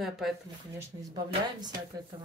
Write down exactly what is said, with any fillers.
Поэтому, конечно, избавляемся от этого.